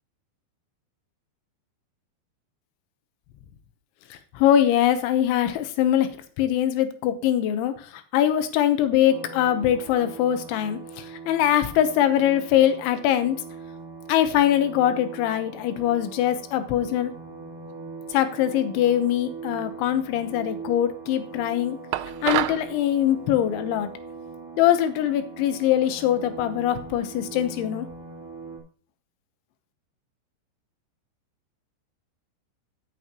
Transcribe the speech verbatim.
Oh yes, I had a similar experience with cooking, you know. I was trying to bake uh, bread for the first time, and after several failed attempts, I finally got it right. It was just a personal success. It gave me uh, confidence that I could keep trying until I improved a lot. Those little victories really show the power of persistence, you know.